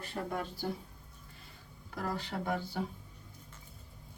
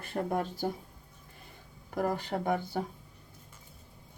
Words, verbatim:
Proszę bardzo. Proszę bardzo.